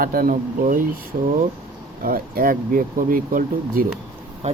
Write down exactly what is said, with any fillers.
আটানব্বইশো এক বিয়োগ করবো ইকুয়াল টু জিরো।